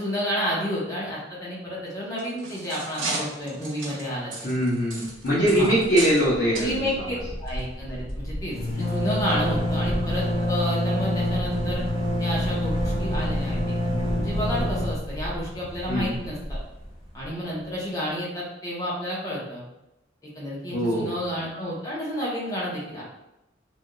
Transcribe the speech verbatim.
जुनं गाणं आधी होतं आणि आता त्यांनी परत त्याच्यावर नवीन ते जे आपण आता बघतोय मूव्हीमध्ये आलं ते. हं, हं. म्हणजे हां. रिमेक केलेलं होतं एखादं रिमेक सॉन्ग असं. केलेलं आहे एकंदरीत म्हणजे तेच. ते जुनं गाणं होतं आणि परत अ, तर मग त्याच्यानंतर या अशा गोष्टी आलेल्या आहेत एकंदरीत. म्हणजे बघा ना कसं असतं, ह्या गोष्टी आपल्याला माहीत हं. नसतात आणि मग नंतर अशी गाणी येतात तेव्हा आपल्याला कळतं एकंदरीत, की ह्याचं हो. जुनं गाणं होतं आणि त्याचं नवीन गाणं देखील आहे.